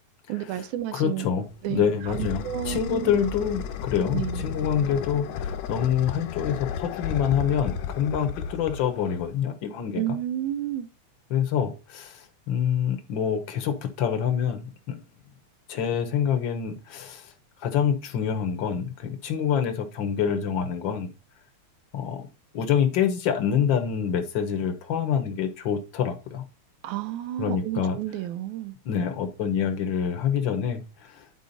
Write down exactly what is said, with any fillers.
근데 말씀하신 그렇죠. 네. 네 맞아요. 어 친구들도 그래요. 네. 친구 관계도 너무 한쪽에서 퍼주기만 하면 금방 삐뚤어져 버리거든요, 이 관계가. 음. 그래서 음 뭐 계속 부탁을 하면 음 제 생각엔 가장 중요한 건 그 친구 간에서 경계를 정하는 건 어 우정이 깨지지 않는다는 메시지를 포함하는 게 좋더라고요. 아 어 그러니까 좋은데요. 네 어떤 이야기를 하기 전에